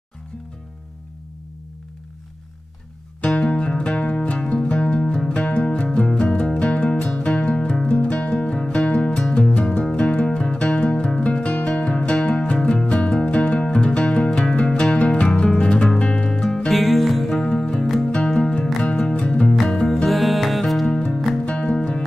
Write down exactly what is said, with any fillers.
(no speech)